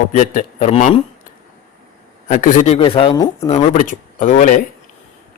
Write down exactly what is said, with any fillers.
Object കർമ്മം അക്വിസിറ്റീവ് case ആകുന്നു എന്ന് നമ്മൾ പഠിച്ചു. അതുപോലെ